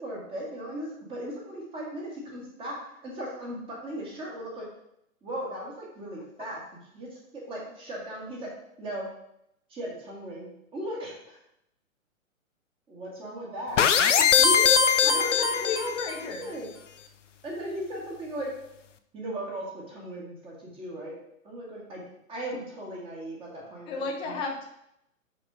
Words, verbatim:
for a bit, you know, he was but it was, like, only five minutes, he comes back and starts unbuttoning his shirt, we're, like going, "Whoa, that was, like, really fast. Did you just get, like, shut down?" He's like, "No, she had a tongue ring." I'm like, "What's wrong with that?" How is that a deal breaker? And then he said something like, "You know what else with tongue rings like to do, right?" I'm like going, I I am totally naive at that point. They like to have